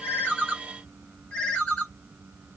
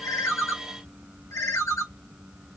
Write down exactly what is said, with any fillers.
(no speech)